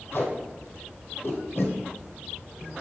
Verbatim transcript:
(no speech)